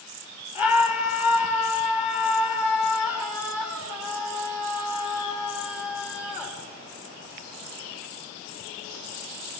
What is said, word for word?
(no speech)